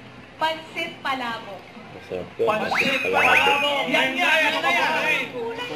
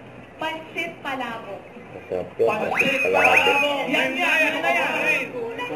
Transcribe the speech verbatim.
Pansit palabok. Pansit palabok. Yan, yan, yan, yan.